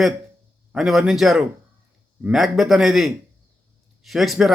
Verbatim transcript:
అని వర్ణించారు. మ్యాక్బెత్ అనేది షేక్స్పియర్